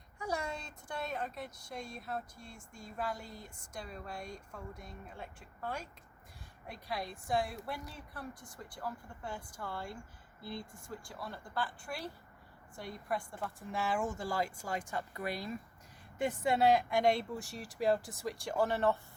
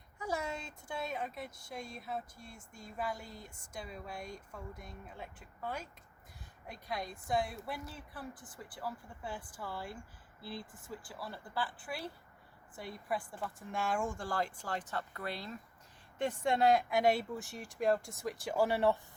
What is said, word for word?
Hello, today I'm going to show you how to use the Raleigh Stowaway folding electric bike. Okay, so when you come to switch it on for the first time, you need to switch it on at the battery. So you press the button there, all the lights light up green. This then uh, enables you to be able to switch it on and off